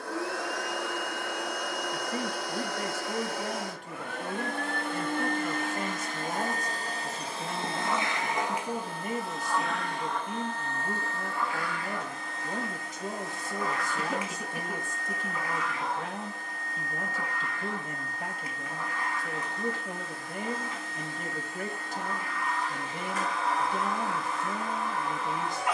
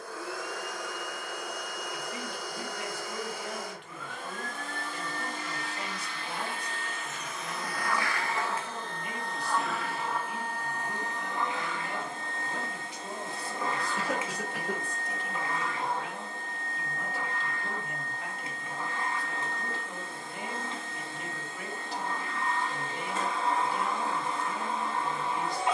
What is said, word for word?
I think with this go down into the hole and put the fence towards, which is gone down, before the neighbors can get in and look up our level. When the troll saw the strange tail sticking out of the ground, he wanted to pull them back again, so he put over there and gave a great tug, and then down and fell.